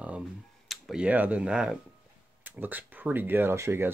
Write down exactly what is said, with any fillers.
Um, but yeah, other than that, looks pretty good. I'll show you guys